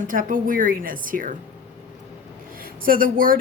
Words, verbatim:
type of weariness here. So the word